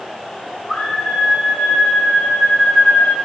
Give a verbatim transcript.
(no speech)